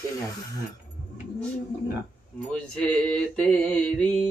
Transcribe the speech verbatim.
मुझे तेरी